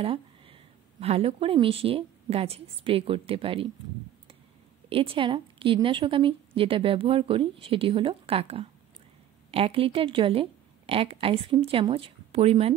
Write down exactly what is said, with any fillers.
আমরা ভালো করে মিশিয়ে গাছে স্প্রে করতে পারি। এছাড়া কীটনাশক আমি যেটা ব্যবহার করি সেটি হলো কাকা। এক লিটার জলে এক আইসক্রিম চামচ পরিমাণ